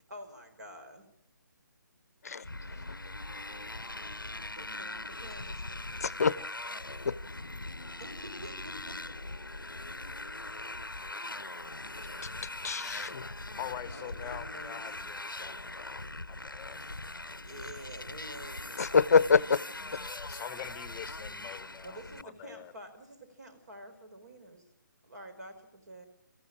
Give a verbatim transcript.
Oh my god. Alright, so now I'm gonna have to so I'm gonna be listening mode now. Well, this is the campfire. This is the campfire for the wieners. Alright, got you, Protect.